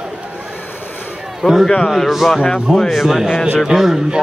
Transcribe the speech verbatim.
Oh God, we're about halfway and my hands are about